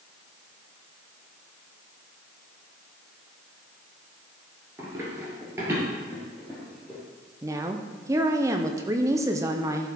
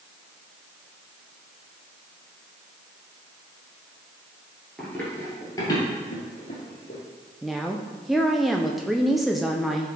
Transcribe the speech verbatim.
Now, here I am with three nieces on my